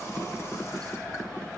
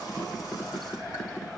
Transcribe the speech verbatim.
(no speech)